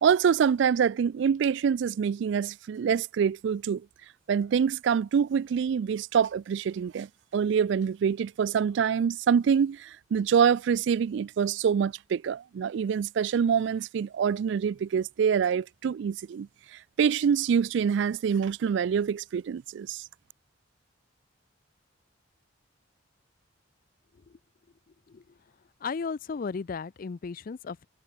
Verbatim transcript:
Also, sometimes I think impatience is making us feel less grateful too. When things come too quickly, we stop appreciating them. Earlier, when we waited for some time, something, the joy of receiving it was so much bigger. Now, even special moments feel ordinary because they arrive too easily. Patience used to enhance the emotional value of experiences. I also worry that impatience of